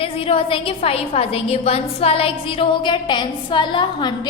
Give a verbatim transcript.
Zero आ जाएंगे, five आ जाएंगे। Once वाला एक जीरो हो गया, टेंस वाला, हंड्रेड